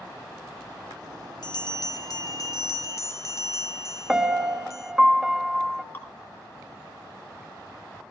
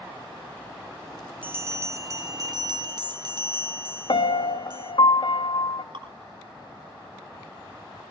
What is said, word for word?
(no speech)